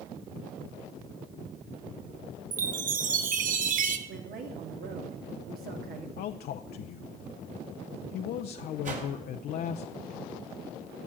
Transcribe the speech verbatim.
When late on the road, we saw Coyote. I'll talk to you. He was, however, at last